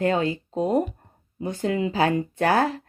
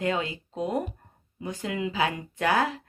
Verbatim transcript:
되어 있고 무슨 반자,